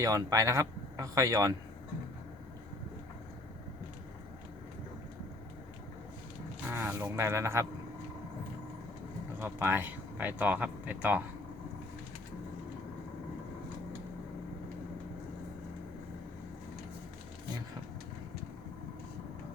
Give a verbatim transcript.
หย่อนไปนะครับค่อยหย่อนอ่าลงได้แล้วนะครับแล้วก็ไปไปต่อครับไปต่อนี่ครับ